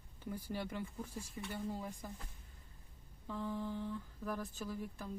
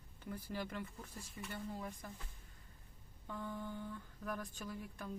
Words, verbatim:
Ми сьогодні прям в курточки вдягнулися. А, зараз чоловік там